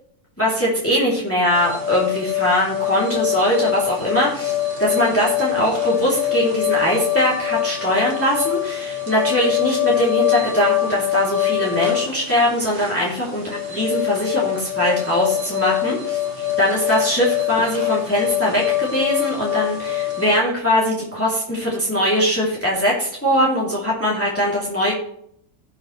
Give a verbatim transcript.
was jetzt eh nicht mehr irgendwie fahren konnte, sollte, was auch immer, dass man das dann auch bewusst gegen diesen Eisberg hat steuern lassen. Natürlich nicht mit dem Hintergedanken, dass da so viele Menschen sterben, sondern einfach um einen riesen Versicherungsfall draus zu machen. Dann ist das Schiff quasi vom Fenster weg gewesen und dann wären quasi die Kosten für das neue Schiff ersetzt worden und so hat man halt dann das neue